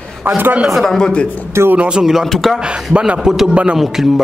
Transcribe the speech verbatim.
En tout cas, ça va me botter. En tout cas, bana poto bana mukilumba.